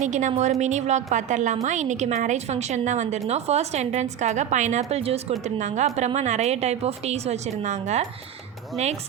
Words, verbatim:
இன்றைக்கி நம்ம ஒரு மினி விலாக் பார்த்துடலாமா. இன்றைக்கி மேரேஜ் ஃபங்க்ஷன் தான் வந்திருந்தோம். ஃபர்ஸ்ட் என்ட்ரன்ஸ்க்காக பைனாப்பிள் ஜூஸ் கொடுத்துருந்தாங்க. அப்புறமா நிறைய டைப் ஆஃப் டீஸ் வச்சுருந்தாங்க. நெக்ஸ்ட்